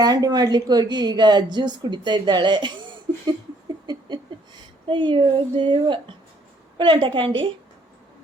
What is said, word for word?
Candy ಮಾಡ್ಲಿಕ್ಕೆ ಹೋಗಿ ಈಗ ಜ್ಯೂಸ್ ಕುಡಿತಾ ಇದ್ದಾಳೆ. ಅಯ್ಯೋ ದೇವ, ಒಳ್ಳೆ ಉಂಟಾ ಕ್ಯಾಂಡಿ?